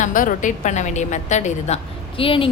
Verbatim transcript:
நம்ம ரொட்டேட் பண்ண வேண்டிய மெத்தட் இதுதான். கீழே